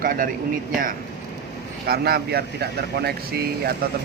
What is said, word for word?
dari unitnya, karena biar tidak terkoneksi atau ter